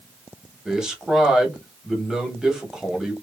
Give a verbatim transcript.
They ascribe the known difficulty